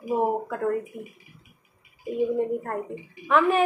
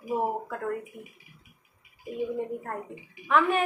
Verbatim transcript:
वो कटोरी थी तो ये भी नहीं खाई थी हमने।